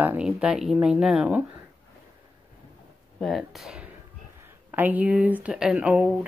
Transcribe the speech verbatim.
that you may know, but I used an old